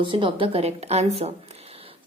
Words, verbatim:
percent of the correct answer.